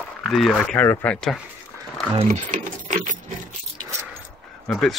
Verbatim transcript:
the uh, chiropractor, and I'm a bit